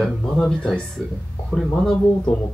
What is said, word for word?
学びたいっす。これ学ぼうと思って